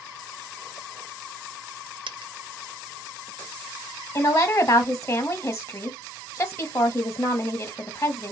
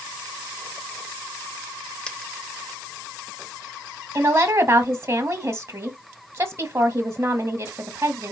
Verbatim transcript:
In a letter about his family history, just before he was nominated for the presidency,